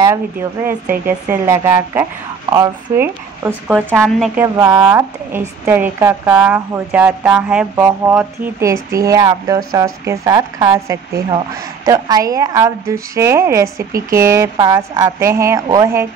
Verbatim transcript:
Video पे इस तरीके से लगाकर और फिर उसको छानने के बाद इस तरीका का हो जाता है। बहुत ही टेस्टी है, आप लोग सॉस के साथ खा सकते हो। तो आइए अब दूसरे रेसिपी के पास आते हैं, वो है